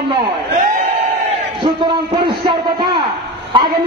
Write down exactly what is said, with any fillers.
নয়। সুতরাং পরিষ্কার কথা, আগামী